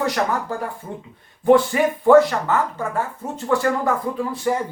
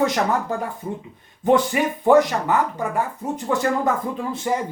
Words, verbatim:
foi chamado para dar fruto. Você foi chamado para dar fruto. Se você não dá fruto, não serve.